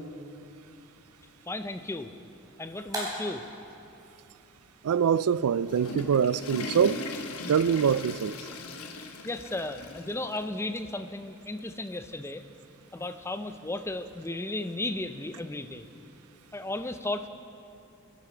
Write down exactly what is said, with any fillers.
Fine, thank you. And what about you? I'm also fine. Thank you for asking. So, tell me about yourself. Yes, uh, you know, I was reading something interesting yesterday about how much water we really need every, every day. I always thought